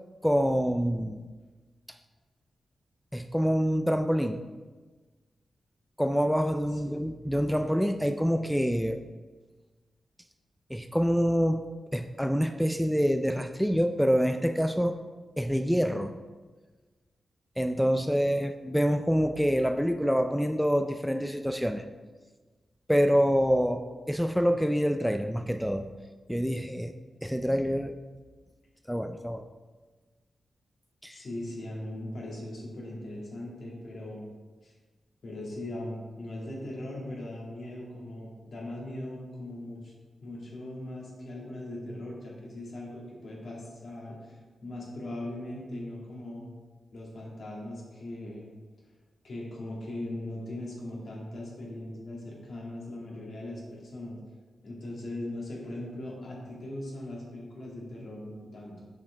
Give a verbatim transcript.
con... Es como un trampolín. Como abajo de un, de un- de un trampolín hay como que... Es como es alguna especie de, de rastrillo, pero en este caso es de hierro. Entonces vemos como que la película va poniendo diferentes situaciones. Pero eso fue lo que vi del tráiler, más que todo. Yo dije, este tráiler está bueno, está bueno. Sí, sí, a mí me pareció súper interesante, pero, pero sí, da- no es de terror, pero da miedo, como, da más miedo, como mucho, mucho más que algunas de terror, ya que sí es algo que puede pasar más probablemente y no como los fantasmas que, que como que no tienes como tanta experiencia cercanas la mayoría de las personas. Entonces, no sé, por ejemplo, ¿a ti te gustan las películas de terror tanto?